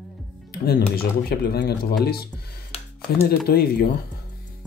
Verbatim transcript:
Δεν νομίζω, από ποια πλευρά για να το βάλεις φαίνεται το ίδιο.